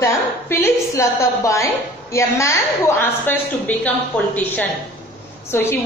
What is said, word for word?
Philip Sloterdijk, a man who aspires to become politician. So he